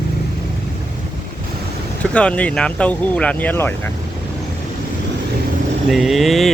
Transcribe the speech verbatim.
ทุกคนนี่น้ำเต้าหู้ร้านนี้อร่อยนะนี่